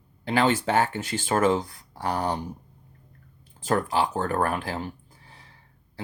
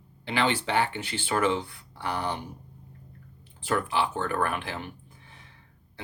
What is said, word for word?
And now he's back, and she's sort of, um, sort of awkward around him.